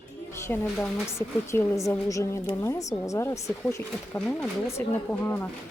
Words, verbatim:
Ще недавно всі хотіли завужені донизу, а зараз всі хочуть, і тканина досить непогана.